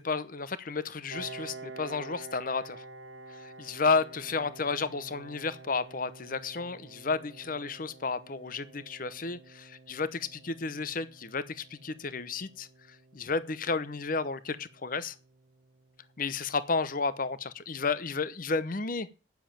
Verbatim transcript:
Pas en fait, le maître du jeu, si tu veux, ce n'est pas un joueur, c'est un narrateur. Il va te faire interagir dans son univers par rapport à tes actions, il va décrire les choses par rapport au jet de dés que tu as fait, il va t'expliquer tes échecs, il va t'expliquer tes réussites, il va te décrire l'univers dans lequel tu progresses, mais ce ne sera pas un joueur à part entière. Tu vois. Il va, il va, il va mimer